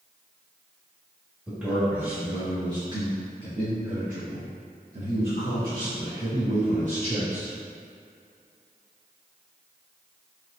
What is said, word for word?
The darkness about him was deep and impenetrable, and he was conscious of a heavy weight on his chest.